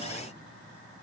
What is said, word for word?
(no speech)